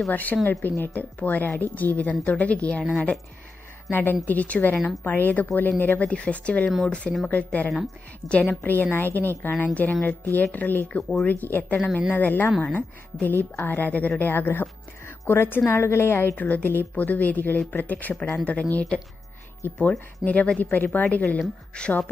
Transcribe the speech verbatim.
വർഷങ്ങൾ പിന്നിട്ട് പോരാടി ജീവിതം തുടരുകയാണ് നടൻ. നടൻ തിരിച്ചുവരണം, പഴയതുപോലെ നിരവധി ഫെസ്റ്റിവൽ മൂഡ് സിനിമകൾ തരണം, ജനപ്രിയ നായകനെ കാണാൻ ജനങ്ങൾ തിയേറ്ററിലേക്ക് ഒഴുകി എത്തണമെന്നതെല്ലാമാണ് ദിലീപ് ആരാധകരുടെ ആഗ്രഹം. കുറച്ചു നാളുകളെ ആയിട്ടുള്ളൂ ദിലീപ് പൊതുവേദികളിൽ പ്രത്യക്ഷപ്പെടാൻ തുടങ്ങിയിട്ട്. ഇപ്പോൾ നിരവധി പരിപാടികളിലും ഷോപ്പ്